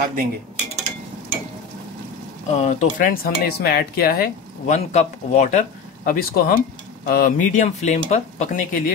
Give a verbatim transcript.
ढक देंगे। तो फ्रेंड्स हमने इसमें ऐड किया है वन कप वाटर। अब इसको हम मीडियम फ्लेम पर पकने के लिए